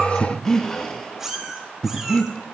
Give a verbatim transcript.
(no speech)